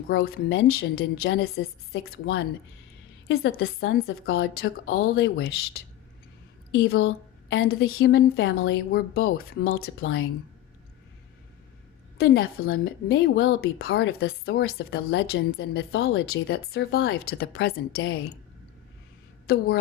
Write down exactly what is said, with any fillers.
growth mentioned in Genesis six one is that the sons of God took all they wished. Evil and the human family were both multiplying. The Nephilim may well be part of the source of the legends and mythology that survive to the present day. The world